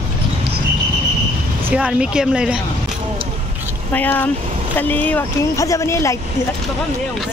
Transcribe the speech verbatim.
सी army cam लेरे ma'am चली walking फजबनी light